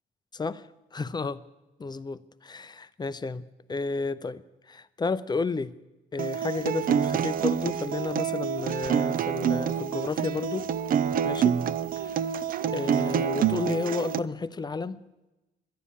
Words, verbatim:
صح؟ آه، مضبوط. ماشي يا عم. آآ طيب، تعرف تقول لي آآ حاجة كده في الخفيف برضه، خلّينا مثلًا آه، في ال في الجغرافيا برضه، ماشي، آآ وتقول لي إيه هو أكبر محيط في العالم؟